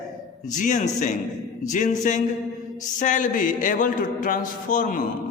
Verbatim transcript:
ginseng ginseng shall be able to transform